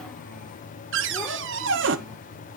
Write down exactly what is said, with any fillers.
(no speech)